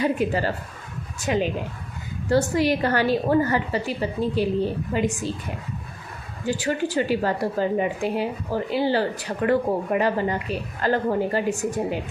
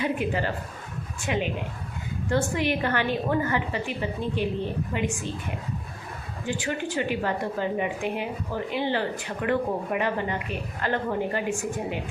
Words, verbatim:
घर की तरफ चले गए। दोस्तों, ये कहानी उन हर पति पत्नी के लिए बड़ी सीख है जो छोटी छोटी बातों पर लड़ते हैं और इन झगड़ों को बड़ा बना के अलग होने का डिसीजन लेते हैं।